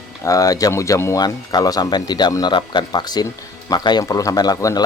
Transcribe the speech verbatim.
uh, jamu-jamuan. Kalau sampai tidak menerapkan vaksin, maka yang perlu sampai lakukan adalah